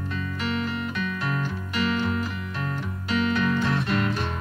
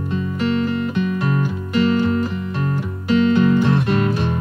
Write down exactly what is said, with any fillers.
(no speech)